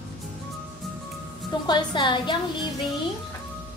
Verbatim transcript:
tungkol sa Young Living